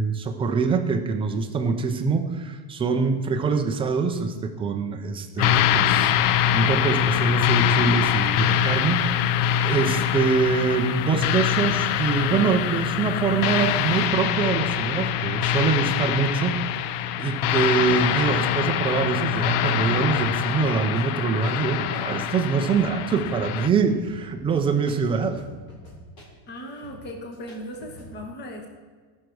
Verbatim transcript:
socorrida que, que nos gusta muchísimo. Son frijoles guisados este, con este, pues, un toque especial de chiles y, y de carne. Este, dos quesos, y bueno, es una forma muy propia de la ciudad que suele gustar mucho y que, digo, después de probar eso, ya cuando íbamos del cine o de algún otro lugar, digo, no, estos no son nachos para mí, los de mi ciudad. Ah, ok, comprendo. Entonces vamos a